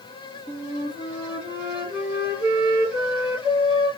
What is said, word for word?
(no speech)